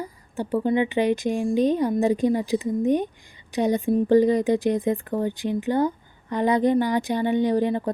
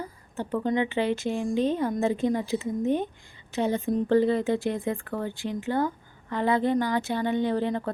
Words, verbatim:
తప్పకుండా ట్రై చేయండి, అందరికీ నచ్చుతుంది. చాలా సింపుల్గా అయితే చేసేసుకోవచ్చు ఇంట్లో. అలాగే నా ఛానల్ని ఎవరైనా